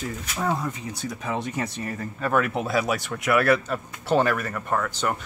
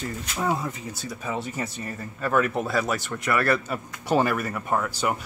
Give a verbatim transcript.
See, well, I don't know if you can see the pedals. You can't see anything. I've already pulled the headlight switch out. I got, I'm pulling everything apart, so